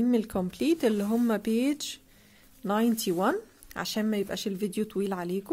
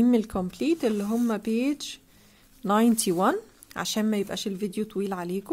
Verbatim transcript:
الكومبليت اللي هم بيج واحد وتسعين عشان ما يبقاش الفيديو طويل عليكم.